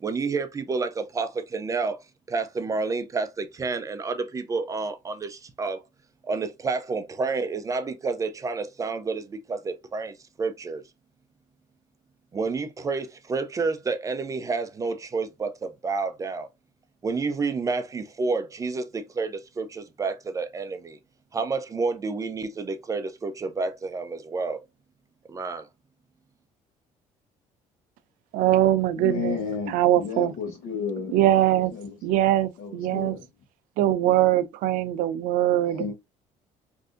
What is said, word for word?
When you hear people like Apostle Cannell, Pastor Marlene, Pastor Ken, and other people uh, on this uh, on this platform praying, it's not because they're trying to sound good, it's because they're praying scriptures. When you pray scriptures, the enemy has no choice but to bow down. When you read Matthew four, Jesus declared the scriptures back to the enemy. How much more do we need to declare the scripture back to him as well? Amen. Oh my goodness, man, powerful. That was good. Yes, was, yes, yes. Good. The word, praying the word. Mm-hmm.